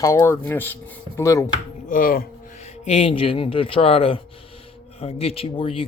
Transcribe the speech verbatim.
hard in this little uh, engine to try to uh, get you where you